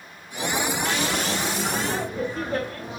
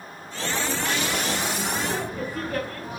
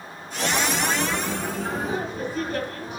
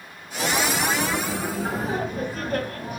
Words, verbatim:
(no speech)